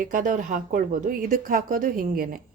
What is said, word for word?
ಬೇಕಾದವ್ರು ಹಾಕ್ಕೊಳ್ಬೋದು. ಇದಕ್ಕೆ ಹಾಕೋದು ಹಿಂಗೇನೆ.